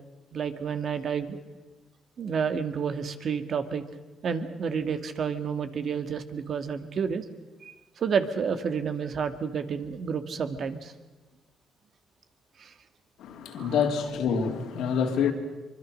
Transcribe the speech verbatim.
like when I dive uh, into a history topic and read extra you know material just because I'm curious. So that f- uh, freedom is hard to get in groups sometimes. That's true. You know, the freedom